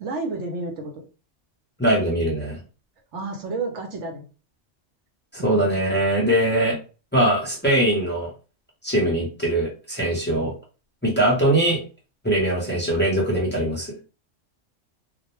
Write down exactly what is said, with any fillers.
ライブで見るってこと？ライブで見るね。ああ、それはガチだね。そうだね。で、まあ、スペインのチームに行ってる選手を見た後に、プレミアの選手を連続で見たりもする。